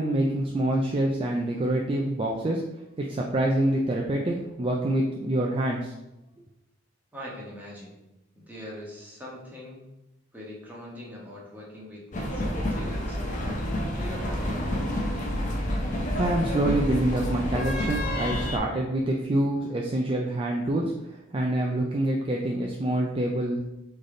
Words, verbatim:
Making small shapes and decorative boxes, it's surprisingly therapeutic working with your hands. I can imagine. There is something very grounding about working with natural materials. I am slowly building up my collection. I started with a few essential hand tools and I am looking at getting a small table